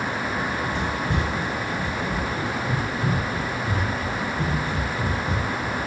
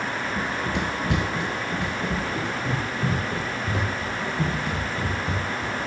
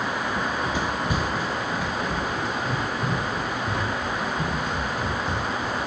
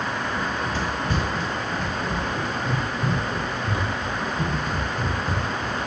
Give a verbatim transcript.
(no speech)